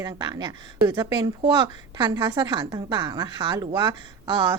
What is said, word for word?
ต่างๆเนี่ยหรือจะเป็นพวกทันตสถานต่างๆนะคะหรือว่า